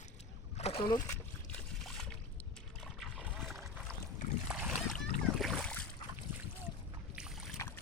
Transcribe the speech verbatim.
চলুন।